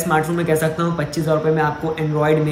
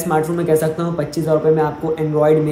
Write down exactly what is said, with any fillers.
smartphone में कह सकता हूँ पच्चीस हज़ार रुपये में आपको एंड्रॉइड में